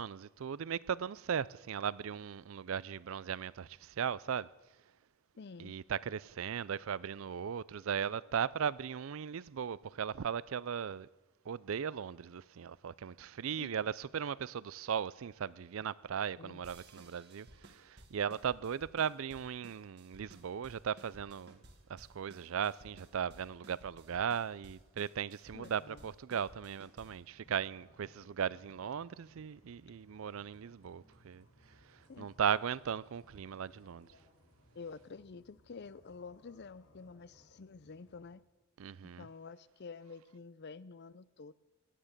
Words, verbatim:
anos e tudo, e meio que tá dando certo, assim, ela abriu um, um lugar de bronzeamento artificial, sabe? Sim. E tá crescendo, aí foi abrindo outros, aí ela tá pra abrir um em Lisboa, porque ela fala que ela odeia Londres, assim, ela fala que é muito frio, e ela é super uma pessoa do sol, assim, sabe? Vivia na praia quando morava aqui no Brasil. E ela tá doida pra abrir um em Lisboa, já tá fazendo as coisas já, assim, já tá vendo lugar pra lugar e pretende se mudar pra Portugal também, eventualmente. Ficar em, com esses lugares em Londres e, e- e morando em Lisboa, porque não tá aguentando com o clima lá de Londres. Eu acredito, porque Londres é um clima mais cinzento, né? Uhum. Então eu acho que é meio que inverno o ano todo.